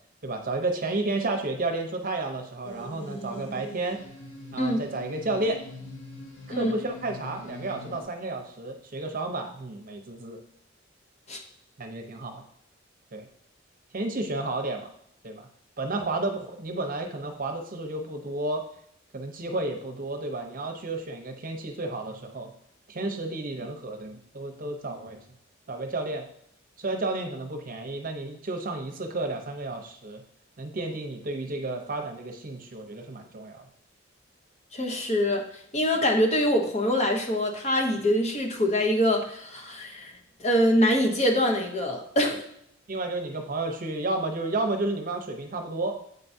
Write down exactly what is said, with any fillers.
对吧？找一个前一天下雪，第二天出太阳的时候，然后呢找个白天，然后再找一个教练，嗯、课不需要太长，两个小时到三个小时，学个双板，嗯，美滋滋，感觉挺好。对，天气选好点嘛，对吧？本来滑的你本来可能滑的次数就不多，可能机会也不多，对吧？你要去选一个天气最好的时候，天时地利人和，对吧？都都找个位置，找个教练。虽然教练可能不便宜，那你就上一次课两三个小时，能奠定你对于这个发展这个兴趣，我觉得是蛮重要的。确实，因为感觉对于我朋友来说，他已经是处在一个呃难以戒断的一个。另外就是你跟朋友去，要么就是要么就是你们俩水平差不多，